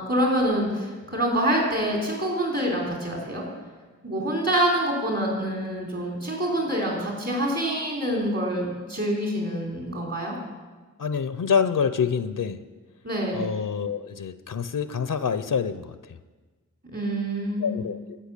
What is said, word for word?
그러면은 그런 거 할 때 친구분들이랑 같이 가세요? 뭐 혼자 하는 것보다는 좀 친구분들이랑 같이 하시는 걸 즐기시는 건가요? 아니요. 혼자 하는 걸 즐기는데 네. 어 이제 강스 강사가 있어야 되는 것 같아요. 음.